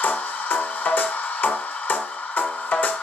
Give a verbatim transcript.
(no speech)